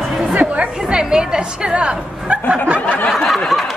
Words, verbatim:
Does it work? Because I made that shit up.